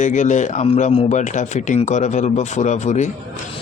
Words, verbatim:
হয়ে গেলে আমরা মোবাইলটা ফিটিং করে ফেলবো পুরোপুরি।